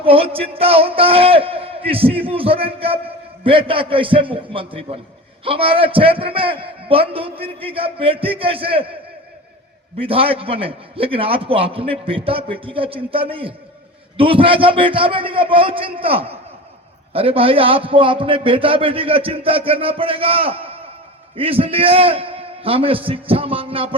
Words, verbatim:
बहुत चिंता होता है कि शिबू सोरेन का बेटा कैसे मुख्यमंत्री बने, हमारे क्षेत्र में बंधु तिर्की का बेटी कैसे विधायक बने, लेकिन आपको अपने बेटा बेटी का चिंता नहीं है, दूसरा का बेटा बेटी का बहुत चिंता। अरे भाई, आपको अपने बेटा बेटी का चिंता करना पड़ेगा, इसलिए हमें शिक्षा मांगना पड़ेगा।